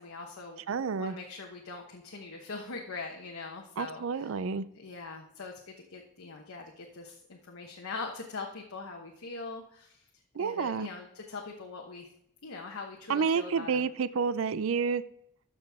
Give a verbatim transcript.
We also wanna Sure. make sure we don't continue to feel regret, you know, so Absolutely. yeah, so it's good to get, you know, yeah, to get this information out, to tell people how we feel, and to, you Yeah. know, to tell people what we you know, how we I truly mean, feel it could about be 'em. people that you